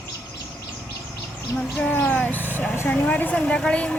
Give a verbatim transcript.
मग शनिवारी संध्याकाळी